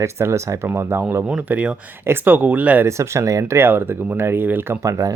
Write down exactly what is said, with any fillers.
Red ஸ்டாரில் சாய் பிரமோத் தான். அவங்கள மூணு பேரையும் எக்ஸ்போக்கு உள்ள ரிசப்ஷனில் என்ட்ரி ஆகிறதுக்கு முன்னாடி வெல்கம் பண்ணுறாங்க.